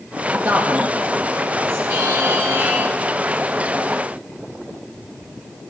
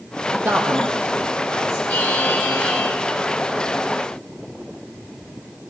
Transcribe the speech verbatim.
Stop.